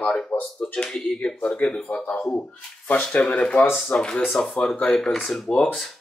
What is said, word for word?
हमारे पास। तो चलिए एक एक करके दिखाता हूँ। फर्स्ट है मेरे पास सबवे सफर का ये पेंसिल बॉक्स,